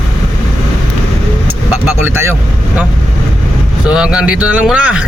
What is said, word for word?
Back back ulit tayo, no? So hanggang dito na lang muna.